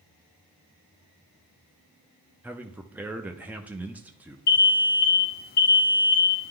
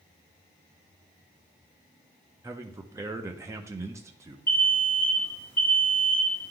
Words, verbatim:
Having prepared at Hampton Institute.